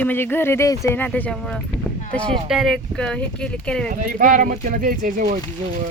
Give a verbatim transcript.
म्हणजे घरी द्यायचंय ना त्याच्यामुळं तशीच डायरेक्ट हे केली कॅरी बॅग बारामतीला द्यायचंय जवळची जवळ